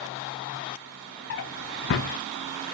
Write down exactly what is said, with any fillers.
(no speech)